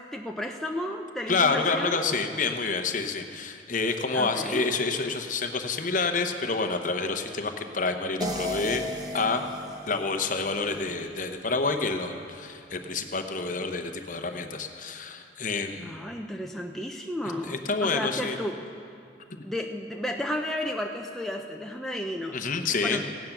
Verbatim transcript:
tipo préstamo. Claro, claro, claro, sí, bien, muy bien, sí, sí. Eh, es como okay. ellos, ellos, ellos hacen cosas similares, pero bueno, a través de los sistemas que Primary lo provee a la Bolsa de Valores de, de, de Paraguay, que es lo, el principal proveedor de este tipo de herramientas. Eh, ah, interesantísimo. Está bueno, o sea, sí. Tú, de, de, déjame averiguar qué estudiaste, déjame adivinar. Uh-huh, sí. Bueno,